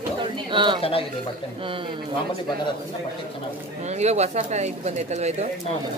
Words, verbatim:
ಚೆನ್ನಾಗಿದೆ ಬಟ್ಟೆ ಮಾಮೂಲಿ ಬನಾರಸ್ ಬಟ್ಟೆ ಚೆನ್ನಾಗಿದೆ. ಇವಾಗ ಹೊಸ ಇದು ಬಂದೈತಲ್ವಾ ಇದು?